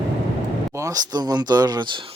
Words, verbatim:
Паста вантажить.